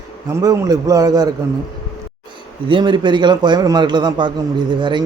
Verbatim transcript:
நம்பவே முடியல இவ்வளோ அழகாக இருக்குன்னு. இதேமாரி பெரிக்காலாம் கோயம்பேடு மார்க்கெட்டில் தான் பார்க்க முடியுது. வேற